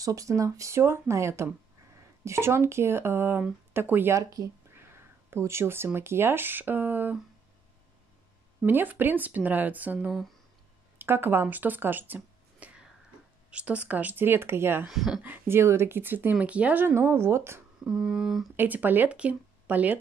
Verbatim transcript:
Собственно, все на этом. Девчонки, э, такой яркий получился макияж. Э, мне, в принципе, нравится, но как вам? Что скажете? Что скажете? Редко я делаю такие цветные макияжи, но вот эти палетки, палетки